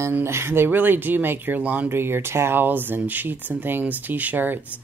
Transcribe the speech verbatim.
And they really do make your laundry, your towels and sheets and things, t-shirts.